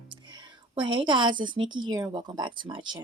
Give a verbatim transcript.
Well, hey guys, it's Nikki here and welcome back to my channel.